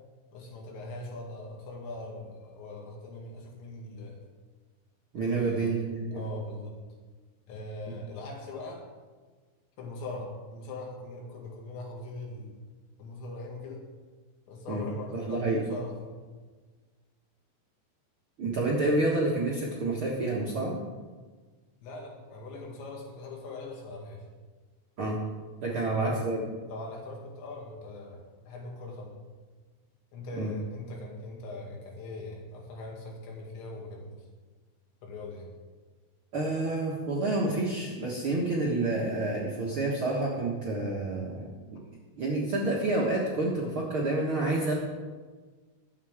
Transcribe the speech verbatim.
بس ما تابعهاش وأقعد أتفرج بقى وأهتم مين أشوف مين ال- مين اللي دي؟ اه بالظبط. آه العكس بقى في المصارعة، المصارعة احنا كنا كنا كلنا حافظين ال- المصارعين وكده، بس عمري ما امم ده حضرت حقيقي. مصارعة فاهم. طب انت ايه الرياضة اللي كان نفسك تكون محترف فيها، المصارعة؟ لا لا أنا بقول لك المصارعة بس كنت بحب أتفرج عليها بس ما ألعبهاش. اه. لكن بس على لو العكس ده. لو على الاحتراف كنت اه كنت بحب الكورة طبعا. انت امم انت كان انت كان ايه اكتر حاجة نفسك تكمل فيها وكانت في الرياضة يعني؟ أه والله هو مفيش، بس يمكن ال- آه، الفروسية بصراحة كنت أه يعني تصدق في أوقات كنت بفكر دايما إن أنا عايز